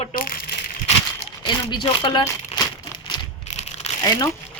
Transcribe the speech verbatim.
photo, એનો બીજો colour, એનો